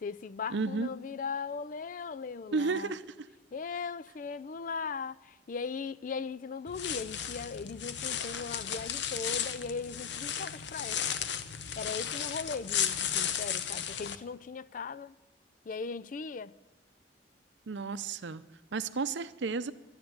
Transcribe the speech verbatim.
Desse barco uhum. não vira olê, olê, olê. Eu chego lá. E aí e a gente não dormia. A gente ia, eles iam cantando a viagem toda. E aí a gente brincava as praias. Era esse meu rolê de cemitério, sabe? Porque a gente não tinha casa. E aí a gente ia. Nossa, mas com certeza